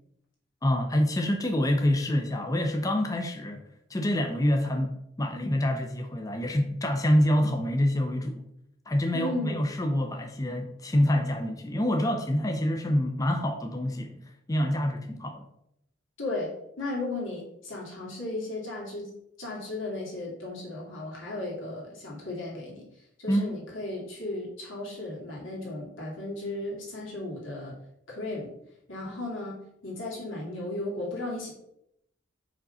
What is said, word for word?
啊，哎，其实这个我也可以试一下，我也是刚开始，就这两个月才买了一个榨汁机回来，也是榨香蕉、草莓这些为主，还真没有没有嗯试过把一些青菜加进去，因为我知道芹菜其实是蛮好的东西，营养价值挺好的。对，那如果你想尝试一些榨汁榨汁的那些东西的话，我还有一个想推荐给你，就是你嗯，可以去超市买那种百分之三十五的 cream，然后呢，你再去买牛油果，不知道你喜